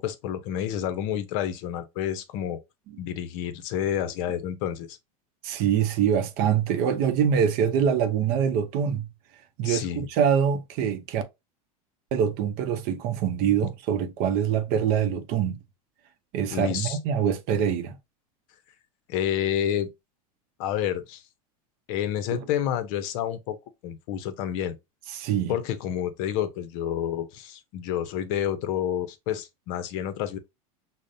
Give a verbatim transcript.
pues por lo que me dices, algo muy tradicional, pues como dirigirse hacia eso entonces. Sí, sí, bastante. Oye, oye, me decías de la laguna del Otún. Yo he Sí, escuchado que, que habla del Otún, pero estoy confundido sobre cuál es la perla del Otún. ¿Es listo. Armenia o es Pereira? Eh, a ver, en ese tema yo estaba un poco confuso también, Sí, porque como te digo, pues yo, yo soy de otro, pues nací en otra ciudad,